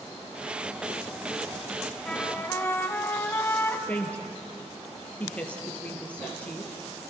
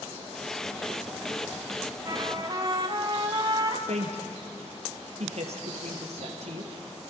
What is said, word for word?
Trying to see test between the statues.